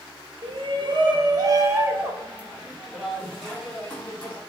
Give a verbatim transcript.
(no speech)